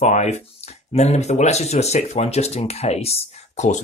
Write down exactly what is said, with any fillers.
five. And then we thought, well, let's just do a sixth one just in case. Of course,